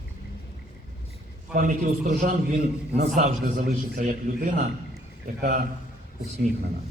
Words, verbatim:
В пам'яті Острожан він назавжди залишиться як людина, яка усміхнена.